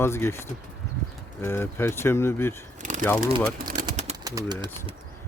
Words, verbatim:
Vazgeçtim. Ee, perçemli bir yavru var. Dur gelsin.